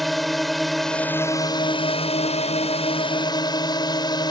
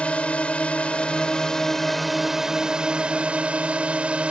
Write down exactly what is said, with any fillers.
(no speech)